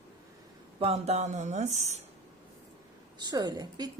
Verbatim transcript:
bandananız şöyle bitmiş.